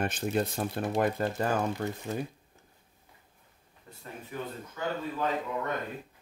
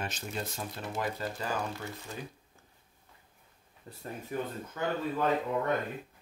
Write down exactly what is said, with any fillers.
Actually get something to wipe that down briefly. This thing feels incredibly light already.